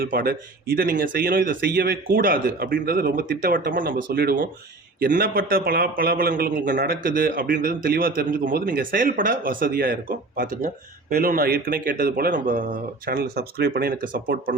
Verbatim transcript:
செயல்பாடு, இதை நீங்கள் செய்யணும், இதை செய்யவே கூடாது அப்படின்றது ரொம்ப திட்டவட்டமாக நம்ம சொல்லிடுவோம். என்னப்பட்ட பல பலாபலங்கள் உங்களுக்கு நடக்குது அப்படின்றது தெளிவாக தெரிஞ்சுக்கும் போது நீங்கள் செயல்பட வசதியாக இருக்கும். பார்த்துங்க. மேலும் நான் ஏற்கனவே கேட்டது போல் நம்ம சேனலை சப்ஸ்கிரைப் பண்ணி எனக்கு சப்போர்ட் பண்ண